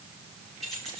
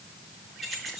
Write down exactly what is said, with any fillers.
(no speech)